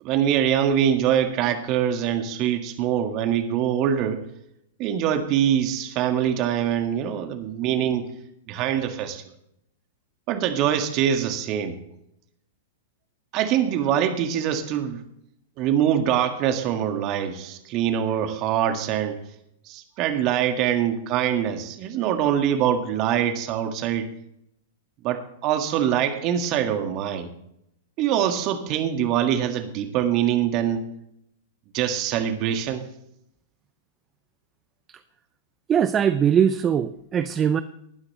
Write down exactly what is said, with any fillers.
When we are young, we enjoy crackers and sweets more. When we grow older, we enjoy peace, family time, and you know the meaning behind the festival. But the joy stays the same. I think Diwali teaches us to remove darkness from our lives, clean our hearts, and spread light and kindness. It's not only about lights outside, but also light inside our mind. Do you also think Diwali has a deeper meaning than just celebration? Yes, I believe so. It's remind